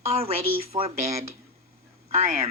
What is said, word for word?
are ready for bed. I am